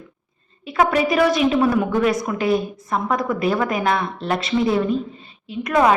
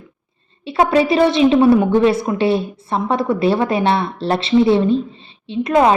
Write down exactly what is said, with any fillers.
ఇక ప్రతిరోజు ఇంటి ముందు ముగ్గు వేసుకుంటే సంపదకు దేవతైన లక్ష్మీదేవిని ఇంట్లో